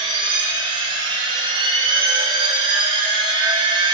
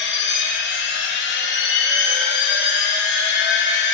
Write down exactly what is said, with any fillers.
(no speech)